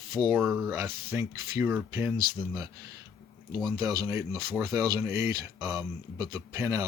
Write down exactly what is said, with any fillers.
four, I think, fewer pins than the one thousand eight and the four thousand eight, um, but the pinout